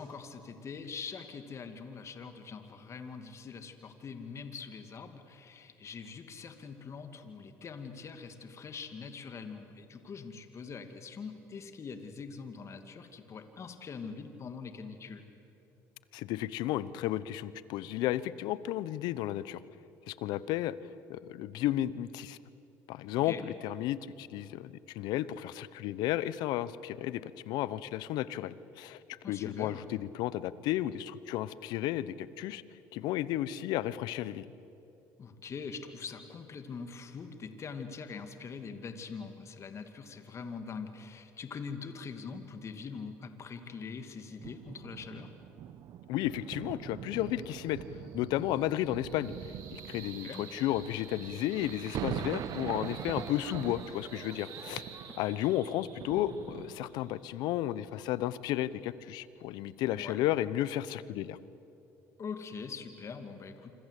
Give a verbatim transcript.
Encore cet été, chaque été à Lyon, la chaleur devient vraiment difficile à supporter, même sous les arbres. J'ai vu que certaines plantes ou les termitières restent fraîches naturellement. Et du coup, je me suis posé la question, est-ce qu'il y a des exemples dans la nature qui pourraient inspirer nos villes pendant les canicules? C'est effectivement une très bonne question que tu te poses. Il y a effectivement plein d'idées dans la nature. C'est ce qu'on appelle euh, le biomimétisme. Par exemple, les Ok, termites utilisent euh, des tunnels pour faire circuler l'air et ça va inspirer des bâtiments à ventilation naturelle. Tu ah, peux également super. ajouter des plantes adaptées ou des structures inspirées des cactus qui vont aider aussi à réfraîchir les villes. Ok, je trouve ça complètement fou que des termitières aient inspiré des bâtiments. C'est la nature, c'est vraiment dingue. Tu connais d'autres exemples où des villes ont après clé ces idées contre la chaleur? Oui, effectivement, tu as plusieurs villes qui s'y mettent, notamment à Madrid en Espagne. Ils créent des Ok. toitures végétalisées et des espaces verts pour un effet un peu sous-bois, tu vois ce que je veux dire. À Lyon, en France plutôt, euh, certains bâtiments ont des façades inspirées des cactus pour limiter la Ouais. chaleur et mieux faire circuler l'air. Ok, super. Bon, bah écoute,